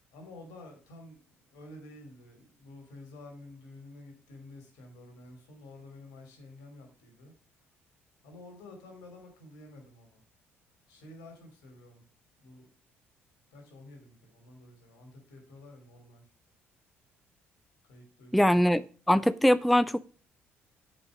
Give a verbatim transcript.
Ama o da tam öyle değildi. Bu Feyza abinin düğününe gittiğimde İskenderun'a en son orada benim Ayşe yengem yaptıydı. Ama orada da tam bir adam akıllı yemedim onu. Şeyi daha çok seviyorum. Bu gerçi onu yedim bir tek. Ondan dolayı seviyorum. Antep'te yapıyorlar ya normal. Kayıkta üzüm. Yani Antep'te yapılan çok